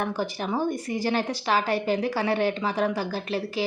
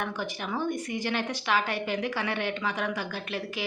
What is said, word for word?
దానికి వచ్చినాము. ఈ సీజన్ అయితే స్టార్ట్ అయిపోయింది కానీ రేట్ మాత్రం తగ్గట్లేదు.